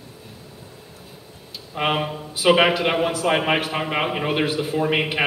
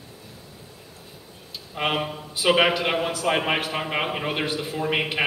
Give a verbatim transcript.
Um, so back to that one slide Mike's talking about, you know, there's the four main categories.